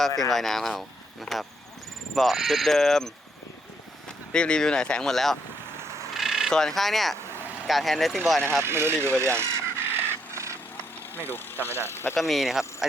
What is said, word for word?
ฟิล์มลอยน้ำเอานะครับเบาะชุดเดิมรีบรีวิวหน่อยแสงหมดแล้วส่วนข้างเนี่ยการแฮนด์เรสซิ่งบอยนะครับไม่รู้รีวิวไปหรือยังไม่รู้จำไม่ได้แล้วก็มีนะครับ